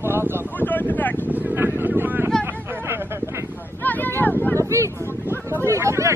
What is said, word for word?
We're going to back. Yo, yo, yo, on the beach.